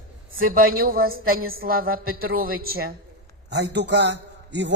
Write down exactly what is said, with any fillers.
Цибаньова Станіслава Петровича, Гайдука